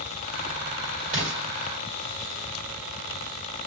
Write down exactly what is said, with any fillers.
(no speech)